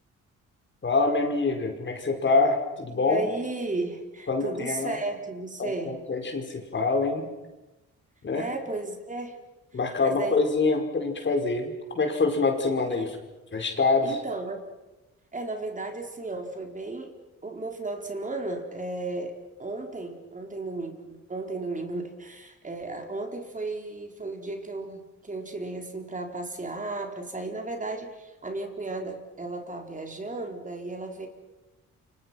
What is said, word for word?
Fala, minha amiga, como é que você tá? Tudo E bom? aí, Quanto tudo tempo? certo, e Quanto tempo que você? a gente não se fala, hein? É, Né? pois é. Marcar Mas uma aí, coisinha pra gente fazer. Como é que foi o final de semana aí? Festado? então, né? É, na verdade, assim, ó, foi bem. O meu final de semana, é, ontem, ontem domingo, ontem domingo, né? É, ontem foi, foi o dia que eu, que eu tirei, assim, para passear, para sair. Na verdade, a minha cunhada, ela tá viajando, daí ela veio.